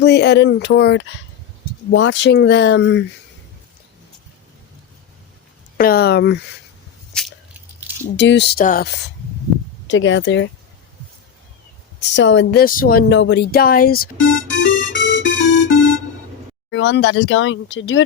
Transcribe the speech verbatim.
possibly heading toward watching them um, do stuff together. So in this one, nobody dies. Everyone that is going to do it